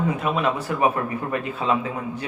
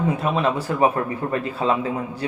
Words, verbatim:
नोंथांमोनाबो सोरबाफोर बेफोरबायदि खालामदोंमोन